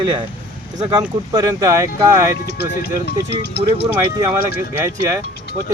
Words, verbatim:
आहे, त्याचं काम कुठपर्यंत आहे, काय आहे त्याची प्रोसिजर, त्याची पुरेपूर माहिती आम्हाला घ्यायची आहे व